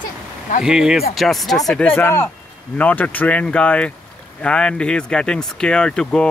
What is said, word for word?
He is just a citizen, not a trained guy, and he is getting scared to go.